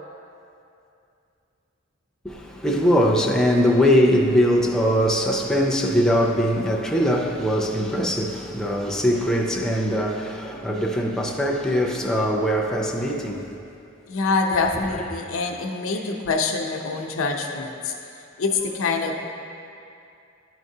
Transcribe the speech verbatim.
It was, and the way it built a suspense without being a thriller was impressive. The secrets and uh, uh, different perspectives uh, were fascinating. Yeah, definitely. And it made you question your own judgments. It's the kind of